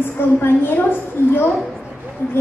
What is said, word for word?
Mis compañeros y yo